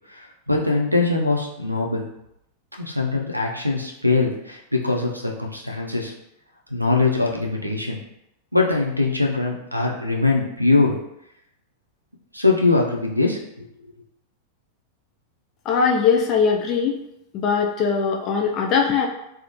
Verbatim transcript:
but the intention was noble. Sometimes actions fail because of circumstances, knowledge, or limitation, but the intention rem- are remain pure. So, do you agree with this? Ah, yes, I agree. But uh, on other hand,